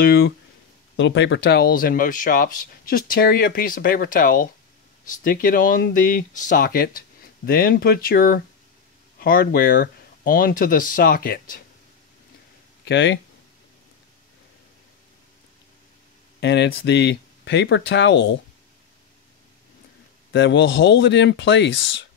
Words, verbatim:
Blue little paper towels in most shops. Just tear you a piece of paper towel, stick it on the socket, then put your hardware onto the socket. Okay? And it's the paper towel that will hold it in place